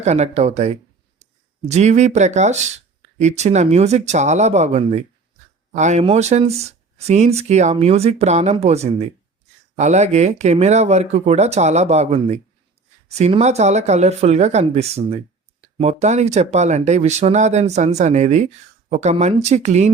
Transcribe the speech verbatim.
Connect అవుతాయి. జీవి ప్రకాష్ ఇచ్చిన music చాలా బాగుంది. ఆ ఎమోషన్స్ సీన్స్కి ఆ మ్యూజిక్ ప్రాణం పోసింది. అలాగే కెమెరా వర్క్ కూడా చాలా బాగుంది. సినిమా చాలా కలర్ఫుల్గా కనిపిస్తుంది. మొత్తానికి చెప్పాలంటే విశ్వనాథ్ అండ్ సన్స్ అనేది ఒక మంచి క్లీన్